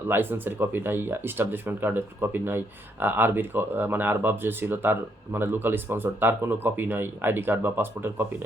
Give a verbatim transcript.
লাইসেন্সের কপি নাই, ইস্টাবলিশমেন্ট কার্ডের কপি নাই, আরবির মানে আরবাব যে ছিল তার মানে লোকাল স্পন্সর তার কোনো কপি নাই, আইডি কার্ড বা পাসপোর্টের কপি নাই।